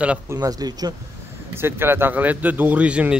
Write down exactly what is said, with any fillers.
qo'ymaslik uchun setkalar taqilyapti. Dog' rejimli